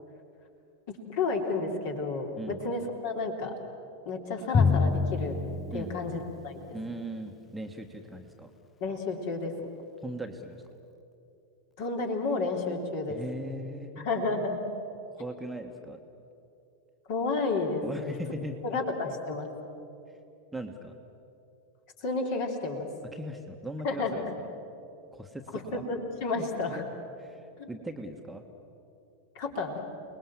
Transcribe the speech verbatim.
行くは行くんですけど、うん。別にそんななんか、めっちゃサラサラできるっていううん。感じでもないんでうーす。ん、練習中って感じですか？練習中です。飛んだりするんですか？飛んだりも練習中です。ええ。怖くないですか？怖いで怖すね。普通に怪い。我とかしてます。何ですか？普通に怪我してます。あ、怪我してます。どんな怪我するんですか？骨折と骨か？折しました。う手首ですか？肩